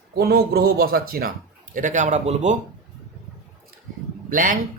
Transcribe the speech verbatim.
কোনো গ্রহ বসাচ্ছি না, এটাকে আমরা বলবো ব্ল্যাঙ্ক